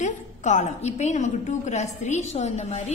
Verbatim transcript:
காலம். இப்போ நமக்கு two cross three. So இந்த மாதிரி